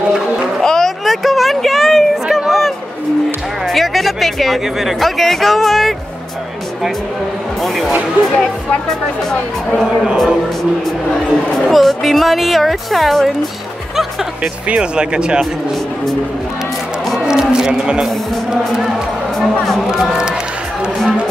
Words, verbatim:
Oh, no, come on, guys, come on. Right, You're gonna pick it. it. it okay, go, Mark. Alright, only one. Yes, one per person only. Will it be money or a challenge? It feels like a challenge. Ganda naman naman.